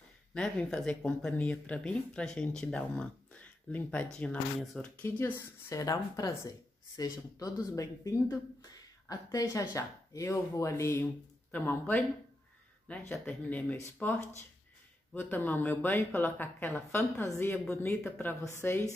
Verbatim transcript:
né? Vem fazer companhia pra mim, pra gente dar uma limpadinha nas minhas orquídeas. Será um prazer. Sejam todos bem-vindos. Até já já. Eu vou ali tomar um banho, né? Já terminei meu esporte. Vou tomar o meu banho, colocar aquela fantasia bonita pra vocês.